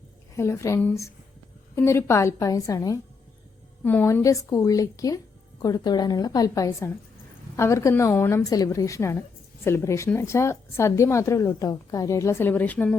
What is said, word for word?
Hello friends, ഇന്നൊരു പാൽപ്പായസമാണ്. മോൻ്റെ സ്കൂളിലേക്ക് കൊടുത്തുവിടാനുള്ള പാൽപ്പായസമാണ്. അവർക്കിന്ന് ഓണം സെലിബ്രേഷനാണ്. സെലിബ്രേഷൻ എന്ന് വെച്ചാൽ സദ്യ മാത്രമേ ഉള്ളൂ കേട്ടോ, കാര്യമായിട്ടുള്ള സെലിബ്രേഷൻ ഒന്നും